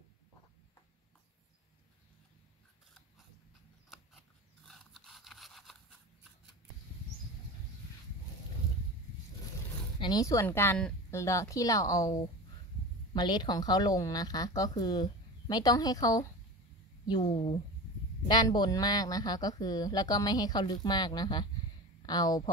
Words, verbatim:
อันนี้ส่วนการที่เราเอาเมล็ดของเขาลงนะคะก็คือไม่ต้องให้เขาอยู่ด้านบนมากนะคะก็คือแล้วก็ไม่ให้เขาลึกมากนะคะเอา